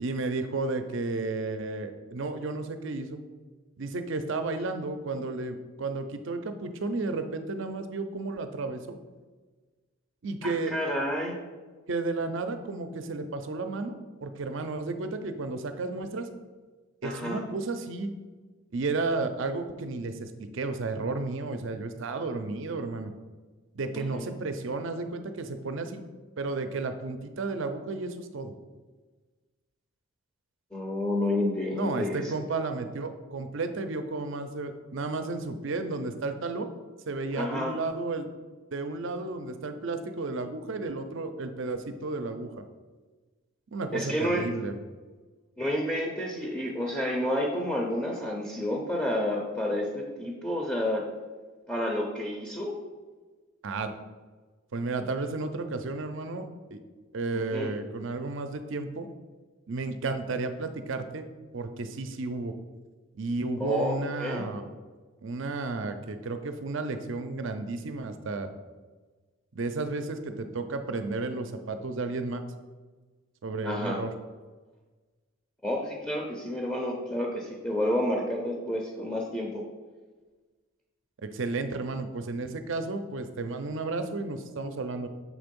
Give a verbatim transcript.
y me dijo de que, no, yo no sé qué hizo. Dice que estaba bailando cuando le, cuando quitó el capuchón y de repente nada más vio cómo lo atravesó y Ah, que, caray. que de la nada como que se le pasó la mano, porque hermano, haz de cuenta que cuando sacas muestras es una Ajá. cosa así. Y era algo que ni les expliqué, o sea, error mío, o sea, yo estaba dormido, hermano. De que no se Ujú. presiona, haz de cuenta que se pone así, pero de que la puntita de la aguja y eso es todo. No, no No, este inventes. compa la metió completa y vio como más, se- nada más en su pie, donde está el talón, se veía de un Ajá. lado el, de un lado donde está el plástico de la aguja y del otro el pedacito de la aguja. Una Es cosa que no, terrible. no inventes y, y, o sea, y no hay como alguna sanción para, para este tipo, o sea, para lo que hizo. Ah, pues mira, tal vez en otra ocasión, hermano, y, Ujú. eh, con algo más de tiempo, me encantaría platicarte porque sí, sí hubo. Y hubo Oh, ok. una, una que creo que fue una lección grandísima hasta de esas veces que te toca aprender en los zapatos de alguien más sobre un Ajá. error. Oh, sí, claro que sí, mi hermano. Claro que sí, te vuelvo a marcar después con más tiempo. Excelente, hermano. Pues en ese caso, pues te mando un abrazo y nos estamos hablando.